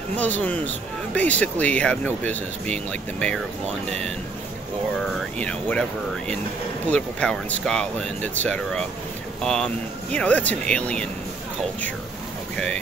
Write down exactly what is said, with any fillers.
Muslims basically have no business being like the mayor of London or, you know, whatever in political power in Scotland, et cetera. Um, you know, that's an alien culture, okay?